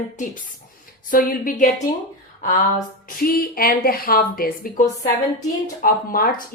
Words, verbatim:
tips. So you'll be getting uh, three and a half days because seventeenth of March